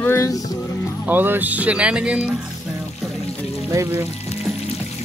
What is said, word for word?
All those shenanigans. Maybe.